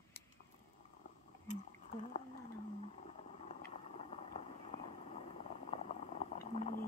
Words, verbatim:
응, 들어가나.